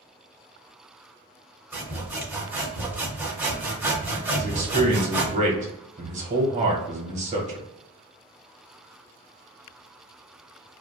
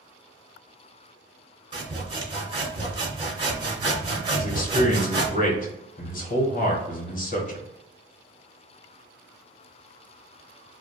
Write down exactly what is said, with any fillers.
His experience was great, and his whole heart was in his subject.